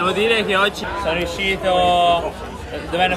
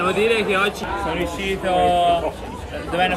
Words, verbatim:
Devo dire che oggi sono riuscito, dovendo